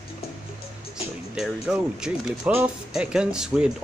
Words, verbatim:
So there we go, Jigglypuff Ekans with